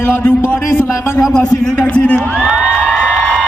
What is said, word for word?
รอดูบอดี้สแลมบ้างครับขอเสียงดังๆทีหนึ่ง